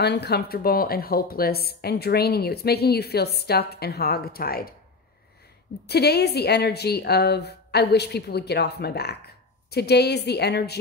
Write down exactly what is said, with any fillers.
uncomfortable and hopeless and draining you. It's making you feel stuck and hogtied. Today is the energy of, I wish people would get off my back. Today is the energy